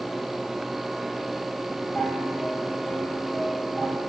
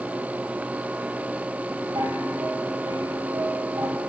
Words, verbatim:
(no speech)